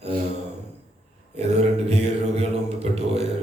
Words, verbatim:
ഏതോ രണ്ട് ഭീകര രോഗികൾ മുമ്പിൽ പെട്ടുപോയ